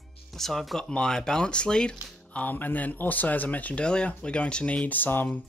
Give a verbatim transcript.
So I've got my balance lead, um, and then also, as I mentioned earlier, we're going to need some